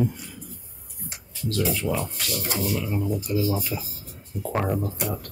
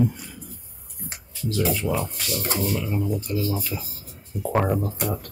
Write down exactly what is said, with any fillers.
is there as well. So I don't know what that is. I'll have to inquire about that.